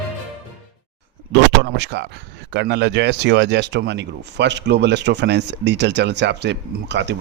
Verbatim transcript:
दोस्तों नमस्कार, कर्नल अजय, सी ओ astro money group first global astro finance digital channel से आपसे मुखातिब